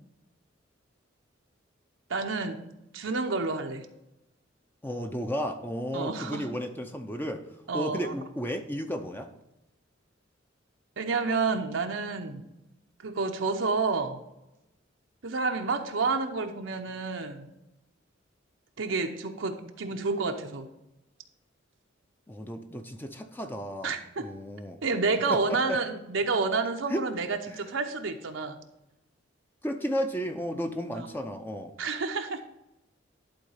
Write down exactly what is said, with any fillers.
나는 주는 걸로 할래. 어, 너가 어, 어, 그분이 원했던 선물을 어, 근데 어. 왜? 이유가 뭐야? 왜냐면 나는 그거 줘서 그 사람이 막 좋아하는 걸 보면은 되게 좋고 기분 좋을 것 같아서. 어, 너, 너 진짜 착하다. 어. 왜냐면 내가 원하는, 내가 원하는 선물은 내가 직접 살 수도 있잖아. 그렇긴 하지. 어, 너 돈 어. 많잖아. 어.